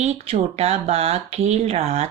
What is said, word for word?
एक छोटा बाघ खेल रहा